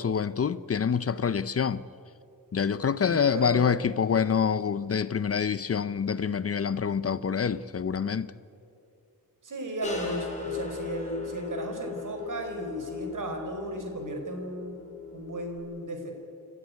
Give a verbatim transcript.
su juventud tiene mucha proyección. Ya yo creo que varios equipos buenos de primera división, de primer nivel, han preguntado por él, seguramente. Sí, a lo mejor, o sea, si el, si el carajo se enfoca y sigue trabajando duro y se convierte en un, un buen